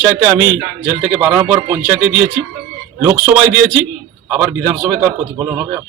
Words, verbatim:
পঞ্চায়েতে আমি জেল থেকে বাড়ানোর পর পঞ্চায়েতে দিয়েছি, লোকসভায় দিয়েছি, আবার বিধানসভায় তার প্রতিফলন হবে।